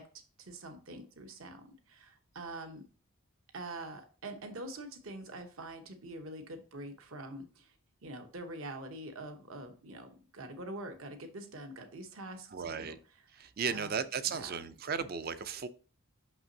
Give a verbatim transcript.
to something through sound. Um, uh, and, and those sorts of things I find to be a really good break from, you know, the reality of, of you know, got to go to work, got to get this done, got these tasks to do. Right. Yeah, no, Um, that that sounds yeah. incredible, like a full